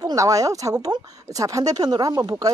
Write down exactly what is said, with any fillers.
자국뽕 나와요. 자국뽕. 자, 반대편으로 한번 볼까요?